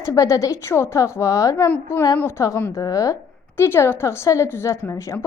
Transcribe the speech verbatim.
Mərtəbədə də iki otaq var. Mən bu mənim otağımdır. Digər otağı isə hələ düzəltməmişəm.